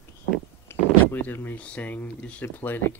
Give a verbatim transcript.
tweeted me saying you should play the game.